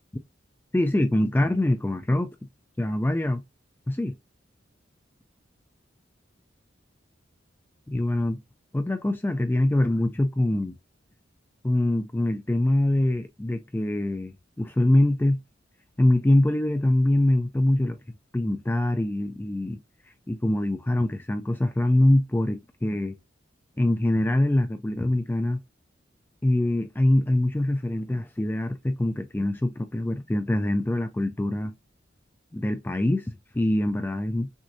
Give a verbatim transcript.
Sí, sí, con carne, con arroz, ya varias, así. Y bueno, otra cosa que tiene que ver mucho con, con, con el tema de, de que usualmente en mi tiempo libre también me gusta mucho lo que es pintar y, y, y como dibujar, aunque sean cosas random, porque en general en la República Dominicana eh, hay, hay muchos referentes así de arte como que tienen sus propias vertientes dentro de la cultura del país y en verdad es